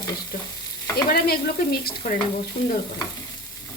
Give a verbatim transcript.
Paste. এবার আমি এগুলোকে মিক্সড করে নেব সুন্দর করে।